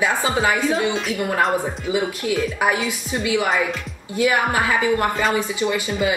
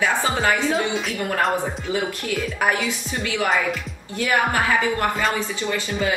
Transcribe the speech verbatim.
That's something I used you know? to do even when I was a little kid. I used to be like, yeah, I'm not happy with my family situation, but